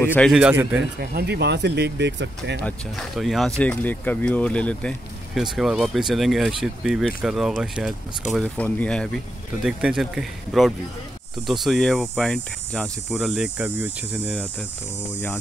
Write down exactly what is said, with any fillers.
उस साइड से जा सकते हैं? हाँ जी, वहाँ से लेक देख सकते हैं। अच्छा, तो यहाँ से एक लेक का व्यू और ले लेते हैं, फिर उसके बाद वापस चलेंगे। हर्षित भी वेट कर रहा होगा शायद, उसका वजह फ़ोन नहीं आया अभी, तो देखते हैं चल के ब्रॉड व्यू। तो दोस्तों ये है वो पॉइंट जहाँ से पूरा लेक का व्यू अच्छे से नजर आता है। तो यहाँ